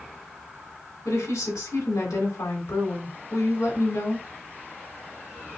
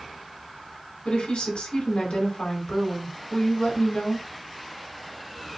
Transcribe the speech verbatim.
But if you succeed in identifying Berwin, will you let me know?